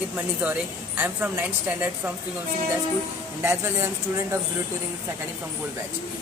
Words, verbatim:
Mani Zore. I am from ninth standard from Sri Gomsi School, and as well as I am student of Zero Touring Academy from Gold Batch.